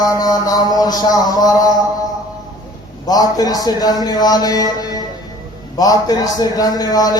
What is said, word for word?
नाम और शाह हमारा, बातिल से डरने वाले, बातिल से डरने वाले